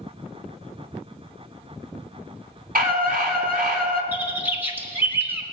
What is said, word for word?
(no speech)